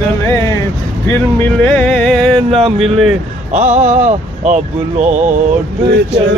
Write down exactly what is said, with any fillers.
फिर मिले ना मिले आ अब लौट चले।